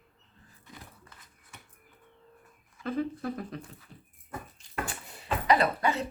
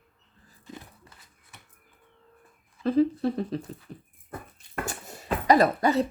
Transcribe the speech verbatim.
Alors, la réponse.